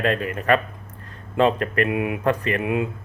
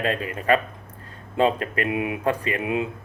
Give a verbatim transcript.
ได้เลยนะครับนอกจากเป็นพระเศียร